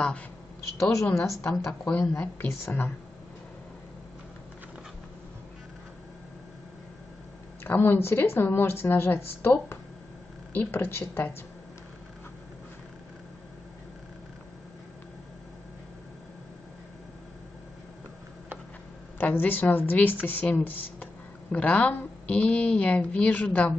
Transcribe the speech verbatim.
Что же у нас там такое написано? Кому интересно, вы можете нажать стоп и прочитать. Так, здесь у нас двести семьдесят грамм, и я вижу, да,